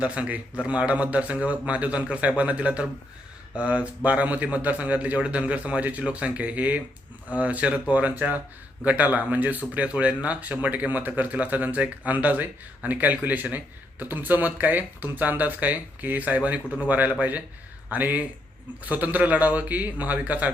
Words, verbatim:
मतदारसंघ आहे. जर माढा मतदारसंघ महादेव जानकर साहेबांना दिला तर बारामती मतदारसंघातले जेवढे धनगर समाजाची लोकसंख्या आहे हे शरद पवारांच्या गटाला म्हणजे सुप्रिया सुळेंना शंभर टक्के मतं करतील असा त्यांचा एक अंदाज आहे आणि कॅल्क्युलेशन आहे. तर तुमचं मत काय आहे, तुमचा अंदाज काय आहे की साहेबांनी कुठून उभा राहायला पाहिजे आणि स्वतंत्र लढावं की महाविकास